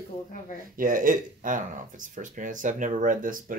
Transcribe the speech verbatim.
Cool cover. Yeah, it. I don't know if it's the first appearance. I've never read this, but